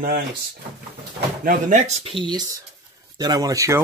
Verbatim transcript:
Nice. Now the next piece that I want to show